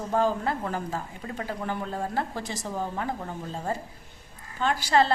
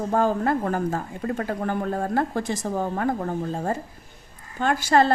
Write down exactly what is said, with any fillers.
சுபாவம்னா குணம் தான். எப்படிப்பட்ட குணம் உள்ளவர்னா கூச்ச சுபாவமான குணம் உள்ளவர். பாட்ஷாலா